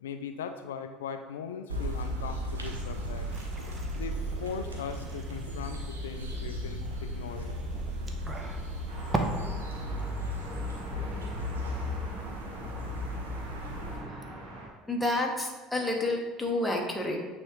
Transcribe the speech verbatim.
Maybe that's why quiet moments feel uncomfortable sometimes. They force us to confront the things we've been ignoring. That's a little too accurate.